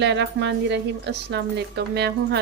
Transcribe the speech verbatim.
बिस्मिल्लाहिर्रहमानिर्रहीम। अस्सलाम वालेकुम। मैं हूँ